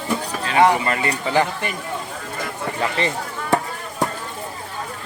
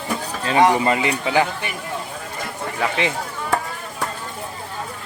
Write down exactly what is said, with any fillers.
Yan ang Blue Marlin pala. Laki.